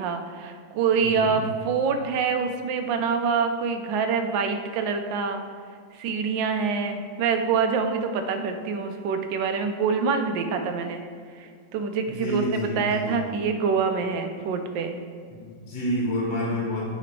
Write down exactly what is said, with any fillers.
हाँ, कोई अ, फोर्ट है उसमें बना हुआ कोई घर है वाइट कलर का, सीढ़ियाँ हैं। मैं गोवा जाऊँगी तो पता करती हूँ उस फोर्ट के बारे में, गोलमाल में देखा था मैंने। तो मुझे किसी दोस्त ने बताया था कि ये गोवा में है फोर्ट पे।